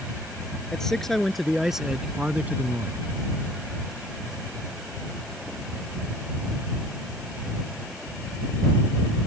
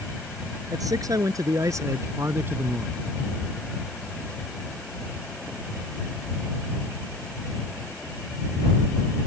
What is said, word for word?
At six I went to the ice edge farther to the north.